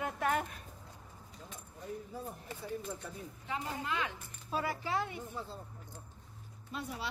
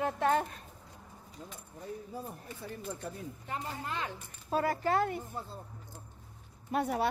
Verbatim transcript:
Tratar. Por ahí, no, no, ahí salimos del camino. Estamos mal. Por acá, dice. No, más abajo. Más abajo. Más abajo.